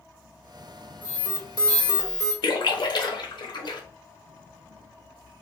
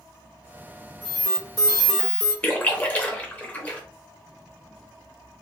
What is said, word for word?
(no speech)